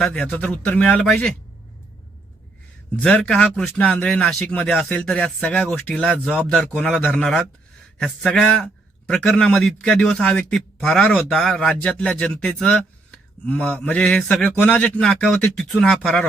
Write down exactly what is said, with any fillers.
याचं तर उत्तर मिळालं पाहिजे. जर का हा कृष्णा आंधळे नाशिकमध्ये असेल तर या सगळ्या गोष्टीला जबाबदार कोणाला धरणार आहात? ह्या सगळ्या प्रकरणामध्ये इतक्या दिवस हा व्यक्ती फरार होता, राज्यातल्या जनतेचं म्हणजे हे सगळे कोणाच्या नाकावरती टिचून हा फरार